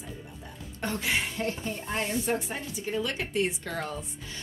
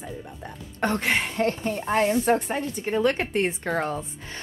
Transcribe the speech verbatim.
excited about that. Okay, I am so excited to get a look at these girls.